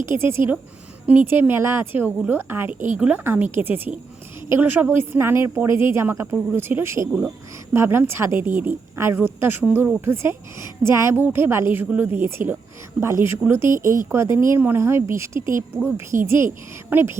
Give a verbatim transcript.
কেচেছিল, নিচে মেলা আছে ওগুলো, আর এইগুলো আমি কেচেছি। এগুলো সব ওই স্নানের পরে যেই জামা কাপড়গুলো ছিল সেগুলো ভাবলাম ছাদে দিয়ে দিই। আর রোদটা সুন্দর উঠেছে, জায়াবু উঠে বালিশগুলো দিয়েছিল। বালিশগুলোতে এই কদিনের মনে হয় বৃষ্টিতে পুরো ভিজে মানে